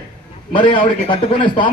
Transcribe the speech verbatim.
మరి ఆవిడకి కట్టుకునే స్థానం